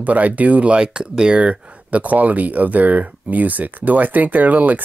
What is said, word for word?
but I do like their the quality of their music. Though I think they're a little